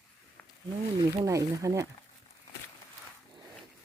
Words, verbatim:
นู่นมีข้างในอีกนะคะเนี่ย